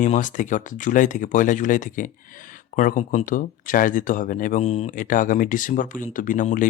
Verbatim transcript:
মে মাস থেকে অর্থাৎ জুলাই থেকে পয়লা জুলাই থেকে কোনো রকম কিন্তু চার্জ দিতে হবে না এবং এটা আগামী ডিসেম্বর পর্যন্ত বিনামূল্যে